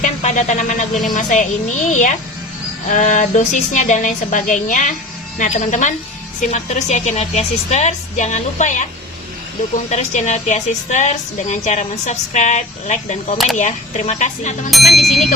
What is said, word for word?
Kan pada tanaman aglonema saya ini ya, e, dosisnya dan lain sebagainya. Nah teman-teman, simak terus ya channel Tia Sisters. Jangan lupa ya, dukung terus channel Tia Sisters dengan cara mensubscribe, like dan komen ya. Terima kasih. Nah teman-teman, di sini